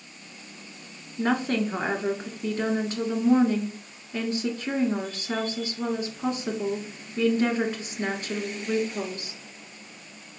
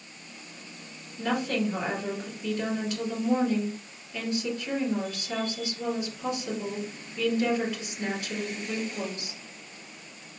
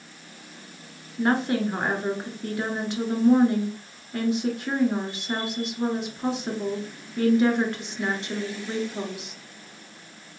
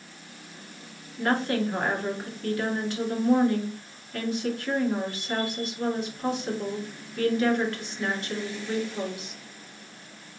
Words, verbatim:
Nothing, however, could be done until the morning, and securing ourselves as well as possible, we endeavoured to snatch a little repose.